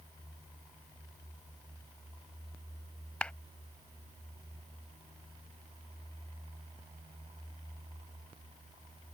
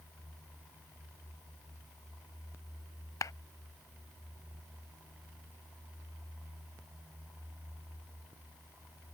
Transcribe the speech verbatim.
(no speech)